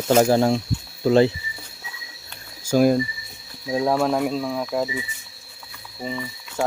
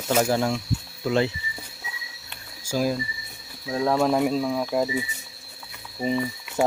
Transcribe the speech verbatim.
talaga ng tulay. So ngayon, malalaman namin mga kadol kung